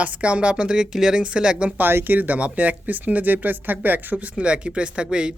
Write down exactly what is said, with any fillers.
আজকে আমরা আপনাদেরকে ক্লিয়ারিং সেলে একদম পাইকারি দাম, আপনি এক পিস নিলে যে প্রাইস থাকবে একশো পিস নিলে একই প্রাইস থাকবে, এই